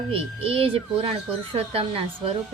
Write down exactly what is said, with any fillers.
એ જ પૂરણ પુરુષોત્તમના સ્વરૂપ